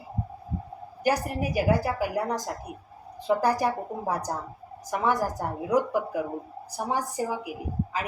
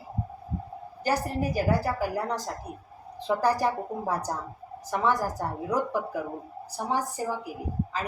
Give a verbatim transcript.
ज्या स्त्रीने जगाच्या कल्याणासाठी स्वतःच्या कुटुंबाचा समाजाचा विरोध पत्करून समाजसेवा केली आणि